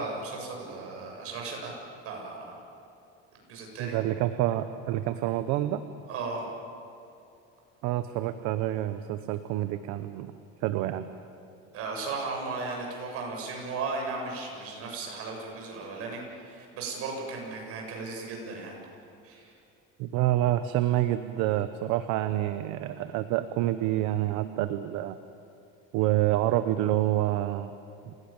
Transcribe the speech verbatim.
مسلسل اشغال شقه بتاع الجزء التاني. ده اللي كان في اللي كان في رمضان ده. اه اه اتفرجت عليه، مسلسل كوميدي كان حلو يعني. آه، صراحه هم يعني اتفقوا على نفسهم ان هو اي نعم مش مش نفس حلاوه الجزء الاولاني، بس برضه كان كان لذيذ جدا يعني. لا لا، هشام ماجد آه، بصراحة يعني أداء كوميدي يعني عدى ال- وعربي اللي هو